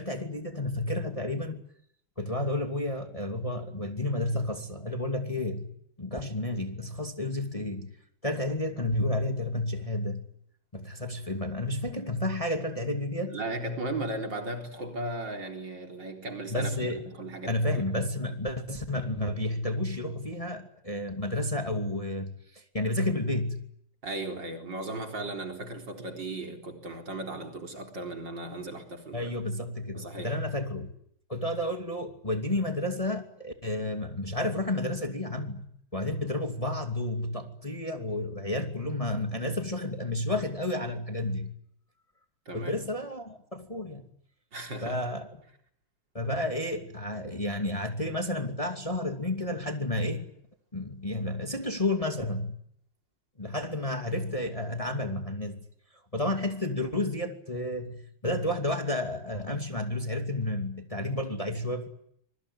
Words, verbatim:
اعدادي ديت انا فاكرها تقريبا، كنت بقعد اقول لابويا يا بابا وديني مدرسه خاصه، قال لي بقول لك ايه ما توجعش دماغي، بس خاصه ايه وزفت ايه. تالتة اعدادي ديت كانوا بيقولوا عليها تقريبا شهاده ما بتحسبش في المجال. انا مش فاكر كان فيها حاجه تالتة اعدادي ديت. لا هي كانت مهمة لأن بعدها بتدخل بقى يعني اللي هيكمل بس ثانوي ولا كل الحاجات انا دي. فاهم، بس ما بس ما, ما بيحتاجوش يروحوا فيها آه، مدرسه او آه، يعني بذاكر بالبيت. أيوه أيوه معظمها فعلا. أنا فاكر الفترة دي كنت معتمد على الدروس أكتر من إن أنا أنزل أحضر في المدرسة. ايوه بالظبط كده، ده اللي صحيح. انا فاكره. كنت قاعد اقول له وديني مدرسه، آه، مش عارف اروح المدرسه دي يا عم، وبعدين بيضربوا في بعض وبتقطيع وعيال كلهم ما... انا لسه مش واخد مش واخد قوي على الحاجات دي. كنت تمام. لسه بقى فرفور يعني. ف... فبقى ايه ع- يعني قعدت لي مثلا بتاع شهر اتنين كده لحد ما ايه، يعني ست شهور مثلا، لحد ما عرفت اتعامل مع الناس دي. وطبعا حته الدروس ديت آه، بدات واحده واحده امشي مع الدروس، عرفت ان التعليم برضو ضعيف شويه